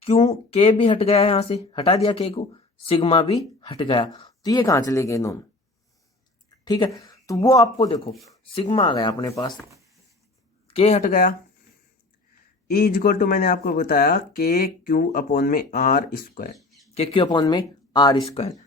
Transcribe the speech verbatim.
क्यों, के भी हट गया, यहाँ से हटा दिया के को, सिग्मा भी हट गया, तो ये कहाँ चले गए दोनों, ठीक है। तो वो आपको देखो सिग्मा आ गया अपने पास, के हट गया, ई इज इक्वल टू मैंने आपको बताया के क्यू अपॉन में आर स्क्वायर, के क्यू अपॉन में आर स्क्वायर,